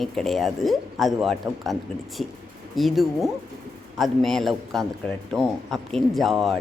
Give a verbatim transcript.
கிடையாது, அது வாட்ட உட்காந்துக்கிடுச்சு. இதுவும் அது மேலே உட்காந்துக்கிடட்டும் அப்படின்னு ஜாலி